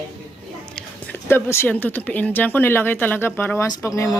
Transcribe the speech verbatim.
Tapos yan tutupiin. Diyan ko nilagay talaga para once pag may mga